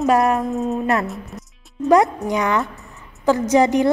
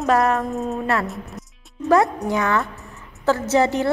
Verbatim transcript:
bangunan. Akibatnya terjadilah